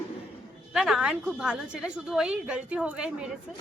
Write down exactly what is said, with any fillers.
না না আয়ন খুব ভালো ছেলে, শুধু ওই গলতি হয়ে গেছে মেরেছে।